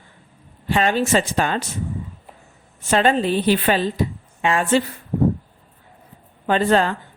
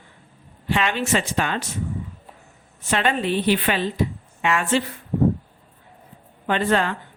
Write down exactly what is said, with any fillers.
Having such thoughts, suddenly he felt as if, what is a